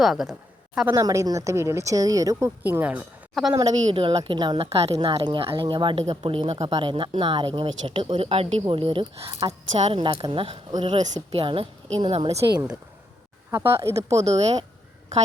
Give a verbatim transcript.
സ്വാഗതം. അപ്പോൾ നമ്മുടെ ഇന്നത്തെ വീഡിയോയിൽ ചെറിയൊരു കുക്കിംഗ് ആണ്. അപ്പോൾ നമ്മുടെ വീടുകളിലൊക്കെ ഉണ്ടാകുന്ന കറി നാരങ്ങ അല്ലെങ്കിൽ വടുകപ്പുളി എന്നൊക്കെ പറയുന്ന നാരങ്ങ വെച്ചിട്ട് ഒരു അടിപൊളി ഒരു അച്ചാർ ഉണ്ടാക്കുന്ന ഒരു റെസിപ്പിയാണ് ഇന്ന് നമ്മൾ ചെയ്യുന്നത്. അപ്പോൾ ഇത് പൊതുവേ